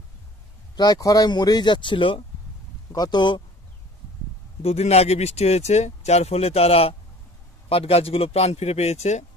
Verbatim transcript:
প্রায় খরায় মরেই যাচ্ছিল। গত দুদিন আগে বৃষ্টি হয়েছে, যার ফলে তারা পাট গাছগুলো প্রাণ ফিরে পেয়েছে।